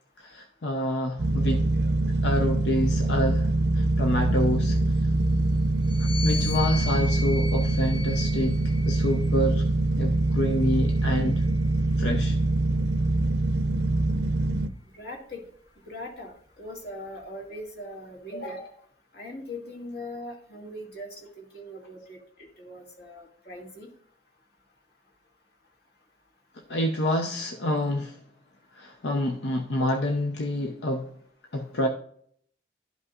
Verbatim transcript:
uh, with uh, rotis, uh, tomatoes, which was also a fantastic, super uh, creamy and fresh. Bratic, Brata was uh, always a winner. I am getting uh, hungry just thinking about it. It was uh, pricey. It was um, um, modernly a, a